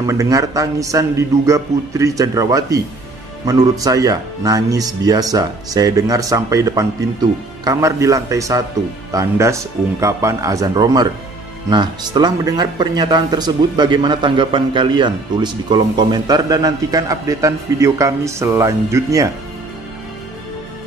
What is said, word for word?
mendengar tangisan diduga Putri Chandrawati. Menurut saya, nangis biasa. Saya dengar sampai depan pintu. Kamar di lantai satu. Tandas ungkapan Azan Romer. Nah, setelah mendengar pernyataan tersebut, bagaimana tanggapan kalian? Tulis di kolom komentar dan nantikan updatean video kami selanjutnya.